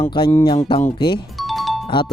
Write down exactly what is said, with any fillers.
ang kanyang tangke at